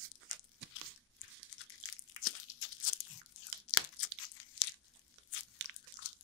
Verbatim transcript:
(no speech)